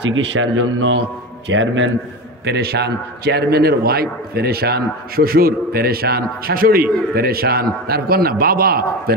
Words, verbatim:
চিকিৎসার জন্য চেয়ারম্যান পেরেশান, চেয়ারম্যানের ওয়াইফ পেরেশান, শ্বশুর পেরেশান, শাশুড়ি পেরেশান, তার কন্যা বাবা